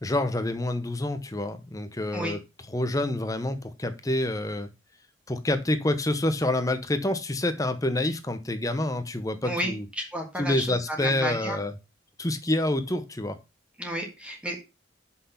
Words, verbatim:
Genre, j'avais moins de douze ans, tu vois? Donc, Oui. heu, trop jeune vraiment pour capter, heu, pour capter quoi que ce soit sur la maltraitance. Tu sais, tu es un peu naïf quand tu es gamin, hein, tu vois pas Oui, tous tu vois pas tous la les chose de aspects, la même manière. heu, tout ce qu'il y a autour, tu vois? Oui, mais